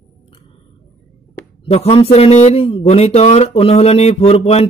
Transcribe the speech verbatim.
দশম শ্রেণীর গণিতর অনুশীলনী চার পয়েন্ট